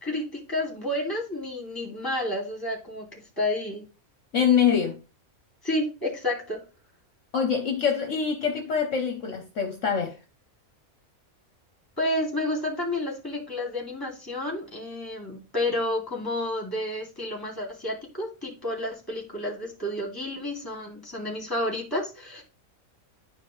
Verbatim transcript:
críticas buenas ni, ni malas, o sea, como que está ahí. En medio. Sí, exacto. Oye, ¿y qué otro- y qué tipo de películas te gusta ver? Pues me gustan también las películas de animación, em, pero como de estilo más asiático, tipo las películas de Estudio Gilby son, son de mis favoritas.